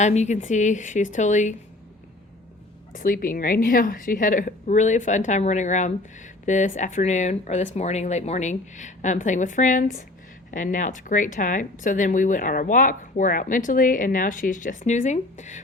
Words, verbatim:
Um, you can see she's totally sleeping right now. She had a really fun time running around this afternoon or this morning, late morning, um, playing with friends. And now it's a great time. So then we went on our walk, wore out mentally, and now she's just snoozing.